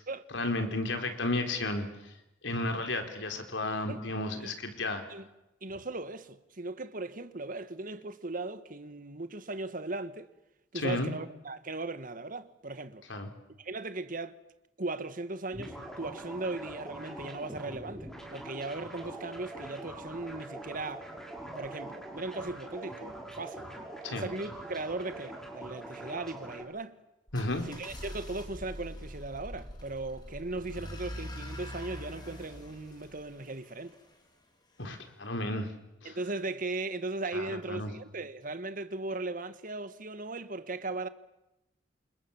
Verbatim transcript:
realmente en qué afecta mi acción en una realidad que ya está toda, digamos, scripteada. Y, y no solo eso, sino que, por ejemplo, a ver, tú tienes postulado que en muchos años adelante, tú Sí, sabes que no, va a haber nada- que no va a haber nada, ¿verdad? Por ejemplo, claro. imagínate que queda cuatrocientos años, tu acción de hoy día realmente ya no va a ser relevante, porque ya va a haber tantos cambios que ya tu acción ni siquiera, por ejemplo, mira un caso hipotético, fácil. Sí. Isaac Newton, creador de qué? De la electricidad y por ahí, ¿verdad? Ujú. Si bien es cierto, todo funciona con electricidad ahora, pero ¿qué nos dice a nosotros que en quinientos años ya no encuentren un método de energía diferente? Uf, claro, men. Entonces, ¿de qué? Entonces ahí Claro, dentro lo claro. siguiente, ¿realmente tuvo relevancia o sí o no el por qué acabar